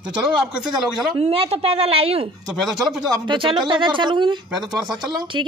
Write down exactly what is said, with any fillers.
तो चलो, आप कैसे चलोगे? चलो, मैं तो पैदल आई हूँ। तो पैदल चलो, तो चलो पैदल चलूंगी मैं, पैदल तुम्हारे साथ चल रहा हूँ। ठीक है।